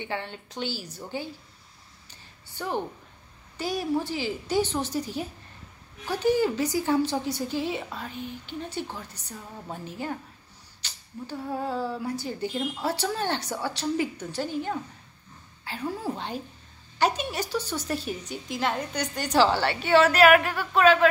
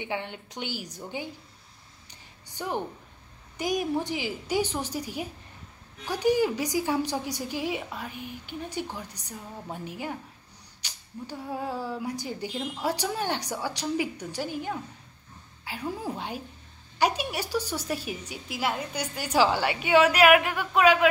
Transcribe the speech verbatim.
त्यही कारणले please okay. So त्यही म चाहिँ त्यही सोच्दै थिएँ कि कति बेसी काम सकिसकेँ, अरे किन चाहिँ गर्दैछ भन्ने क्या। म त मान्छेहरू देखेर पनि अचम्म लाग्छ, अचम्बित हुन्छ नि क्या। I don't know why. I think यस्तो सोच्दाखेरि चाहिँ तिनीहरू त्यस्तै छ होला कि, अनि अर्को कुरा